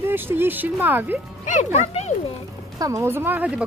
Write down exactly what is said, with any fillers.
İşte yeşil, mavi. Evet, tabii. Tamam, o zaman hadi bakalım.